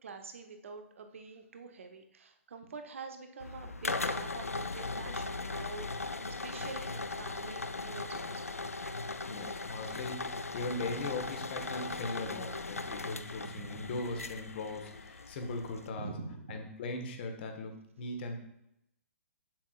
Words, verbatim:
classy without uh, being too heavy. Comfort has become a big part of Indian fashion now, especially in family events. Yes, honestly, even daily office fashion is changing a lot. Like people choosing Indo-Western clothes, simple kurtas, and plain shirt that look neat and